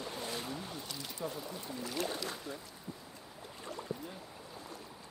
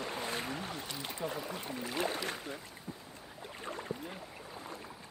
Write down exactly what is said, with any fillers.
Mustafa Kutlu'yu